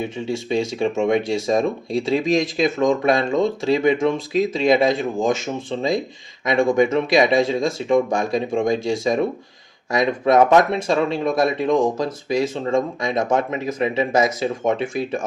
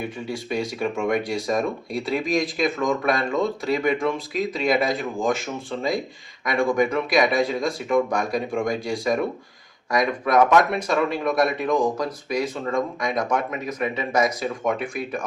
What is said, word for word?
Utility space ఇక్కడ provide చేశారు. ఈ త్రీ బిహెచ్కే ఫ్లోర్ ప్లాన్లో త్రీ బెడ్రూమ్స్కి త్రీ అటాచ్డ్ వాష్రూమ్స్ ఉన్నాయి అండ్ ఒక బెడ్రూమ్కి అటాచ్డ్గా సిట్అవుట్ బాల్కనీ ప్రొవైడ్ చేశారు. And apartment surrounding లొకాలిటీలో open space ఉండడం and అపార్ట్మెంట్కి front and back side forty feet